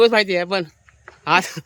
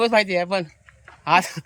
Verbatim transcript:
माहिती आहे पण आज